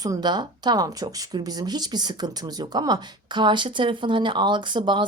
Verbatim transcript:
Tamam, çok şükür bizim hiçbir sıkıntımız yok ama karşı tarafın hani algısı bazı